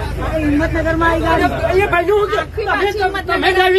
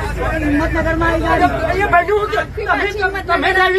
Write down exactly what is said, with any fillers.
हिम्मतनगर में आई गाड़ी।